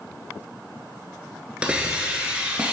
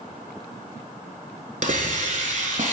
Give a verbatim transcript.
(no speech)